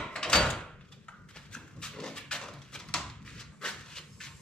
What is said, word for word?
(no speech)